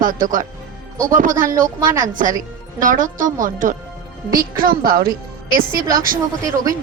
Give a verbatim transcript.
বন্দকর, উপপ্রধান লোকমান আনসারি, নরোত্তম মণ্ডল, Vikram Bauri, SC block সভাপতি রবীন্দ্র